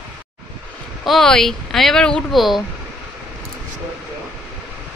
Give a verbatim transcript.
ওই আমি এবার উঠবো।